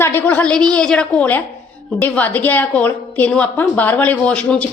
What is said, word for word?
ਸਾਡੇ ਕੋਲ ਹੱਲੇ ਵੀ ਇਹ ਜਿਹੜਾ ਘੋਲ ਹੈ ਇਹ ਵੱਧ ਗਿਆ ਆ ਘੋਲ ਤੇ ਇਹਨੂੰ ਆਪਾਂ ਬਾਹਰ ਵਾਲੇ ਵਾਸ਼ਰੂਮ 'ਚ